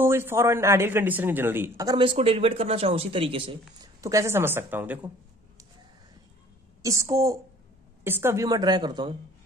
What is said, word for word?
तो for an ideal condition generally अगर मैं इसको डेरिवेट करना चाहूं इसी तरीके से तो कैसे समझ सकता हूं? देखो इसको, इसका व्यू मैं ड्रा करता हूं।